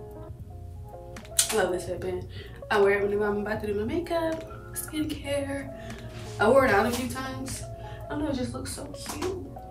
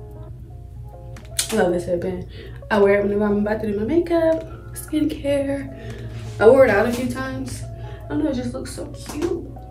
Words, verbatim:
Love this headband. I wear it whenever I'm about to do my makeup, skincare. I wore it out a few times. I don't know, it just looks so cute.